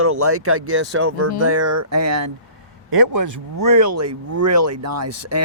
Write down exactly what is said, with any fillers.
little lake, I guess, over mm-hmm. there, and it was really, really nice. And